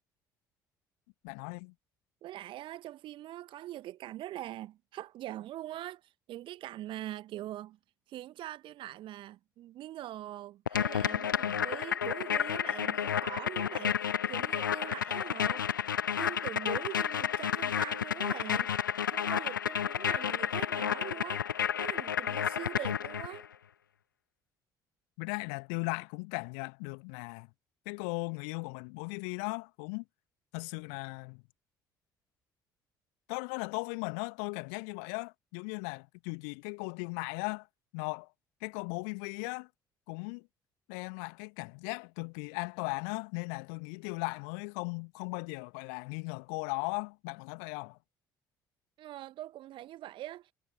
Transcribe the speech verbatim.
Bạn nói đi. Với lại á, trong phim á, có nhiều cái cảnh rất là hấp dẫn luôn á, những cái cảnh mà kiểu khiến cho Tiêu Nại mà nghi ngờ đây là một cái bố Huy á bạn, không có luôn á bạn, kiểu như Tiêu Nại á hả tin tưởng bố Huy một trăm phần trăm luôn á bạn, không bao giờ tin những lời mà người khác nói luôn á. Đó là một tình yêu siêu đẹp luôn á. Với lại là Tiêu Lại cũng cảm nhận được là cái cô người yêu của mình, bố Vivi đó, cũng thật sự là tốt, rất là tốt với mình á. Tôi cảm giác như vậy á, giống như là dù gì cái cô Tiêu Nại á, nó cái cô bố Vivi á cũng đem lại cái cảm giác cực kỳ an toàn á, nên là tôi nghĩ Tiêu Lại mới không không bao giờ gọi là nghi ngờ cô đó á. Bạn có thấy vậy không? Ờ, tôi cũng thấy như vậy á.